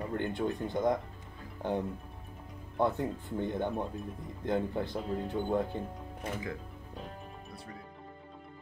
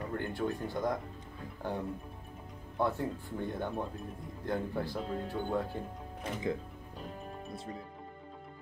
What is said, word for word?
I really enjoy things like that. Um, I think for me, yeah, that might be the, the only place I really enjoy working. Um, okay, yeah, that's really.